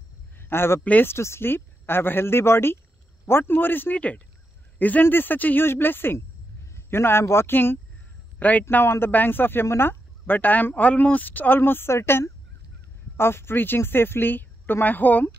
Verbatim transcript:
I have a place to sleep. I have a healthy body. What more is needed? Isn't this such a huge blessing? You know, I am walking right now on the banks of Yamuna, but I am almost, almost certain of reaching safely to my home